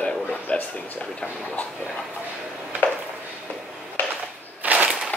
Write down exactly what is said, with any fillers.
I order the best things every time we go somewhere.